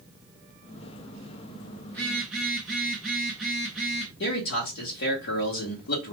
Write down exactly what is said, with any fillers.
Harry tossed his fair curls and looked